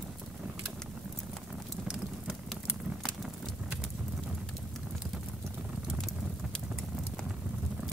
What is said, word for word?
(no speech)